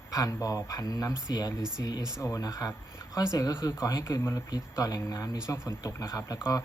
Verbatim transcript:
ผ่านบ่อผันน้ำเสียหรือ ซี เอส โอ นะครับข้อเสียก็คือก่อให้เกิดมลพิษต่อแหล่งน้ำในช่วงฝนตกนะครับแล้วก็